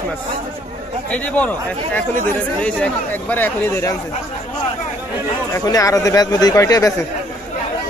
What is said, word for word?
মাছ এইটা বড় এখনই ধরে এই একবারে এখনই ধরে আনছে এখনই আরো বেচবে দুই কয়টা বেচে